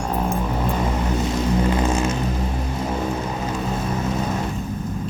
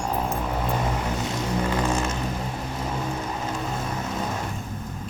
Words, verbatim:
(no speech)